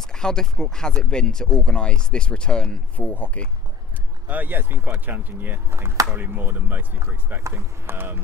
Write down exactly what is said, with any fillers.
How difficult has it been to organise this return for hockey? Uh, yeah, it's been quite a challenging year. I think probably more than most people are expecting. Um,